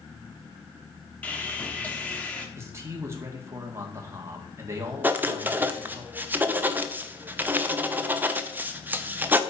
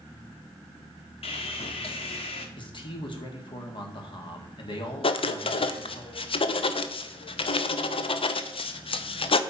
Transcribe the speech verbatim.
His tea was ready for him on the hob, and they all tried to console him.